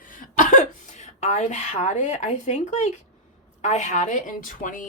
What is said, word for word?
I've had it, I think like I had it in twenty